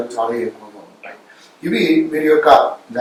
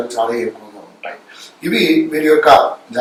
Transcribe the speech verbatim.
చాలా ఎక్కువగా ఉంటాయి. ఇవి వీరి యొక్క